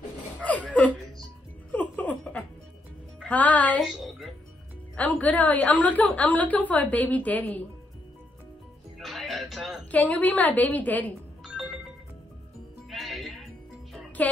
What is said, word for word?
Hi. I'm good. How are you? I'm looking. I'm looking for a baby daddy. Can you be my baby daddy?